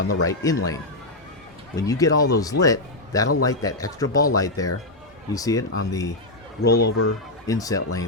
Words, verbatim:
on the right in lane. When you get all those lit, that'll light that extra ball light there. You see it on the rollover inset lane.